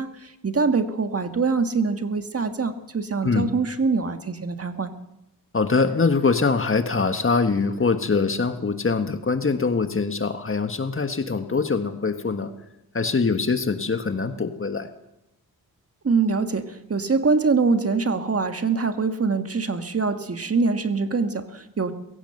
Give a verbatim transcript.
一旦被破坏，多样性呢就会下降，就像交通嗯，枢纽啊进行了瘫痪。好的。那如果像海獭、鲨鱼或者珊瑚这样的关键动物减少，海洋生态系统多久能恢复呢？还是有些损失很难补回来？嗯，了解。有些关键动物减少后啊，生态恢复呢至少需要几十年甚至更久。有